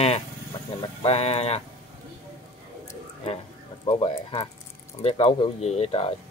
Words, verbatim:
mặt này mặt ba nha, à, mặt bảo vệ ha, không biết đấu kiểu gì vậy trời.